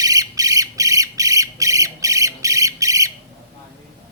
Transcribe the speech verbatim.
(no speech)